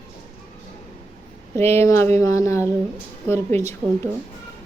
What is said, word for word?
ప్రేమాభిమానాలు కురిపించుకుంటూ